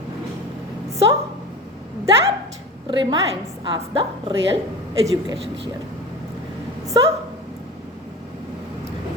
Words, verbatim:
So that remains as the real education here. So